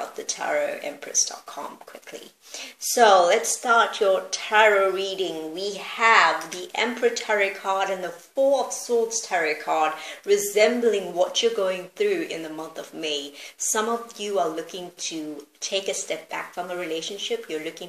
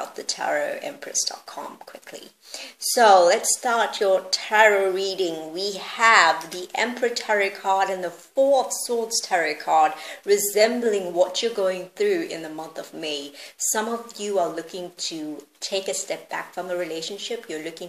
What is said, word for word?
the tarot empress dot com quickly. So let's start your tarot reading. We have the Emperor Tarot card and the Four of Swords Tarot card resembling what you're going through in the month of May. Some of you are looking to take a step back from a relationship. You're looking